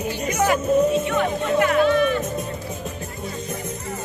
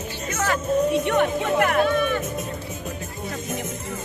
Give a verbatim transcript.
Идет, идет, Юга!